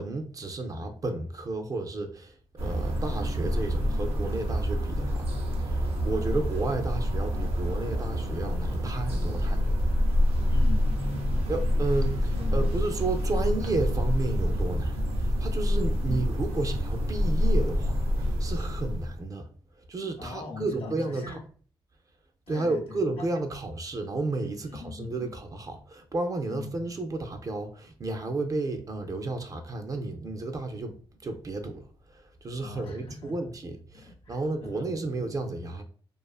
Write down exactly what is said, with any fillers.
纯只是拿本科或者是呃大学这种和国内大学比的话，我觉得国外大学要比国内大学要难太多太多。要嗯呃不是说专业方面有多难，它就是你如果想要毕业的话是很难的，就是它各种各样的考，对，还有各种各样的考试，然后每一次考试你都得考得好，不然的话你的分数不达标，你还会被呃留校察看，那你你这个大学就就别读了，就是很容易出问题。然后呢，国内是没有这样子压